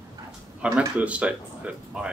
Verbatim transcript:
I meant to state that my